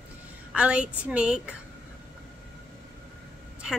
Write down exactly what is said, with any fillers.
I like to make